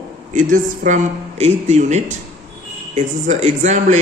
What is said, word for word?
It is from eighth unit, example